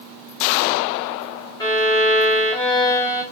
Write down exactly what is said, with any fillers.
(no speech)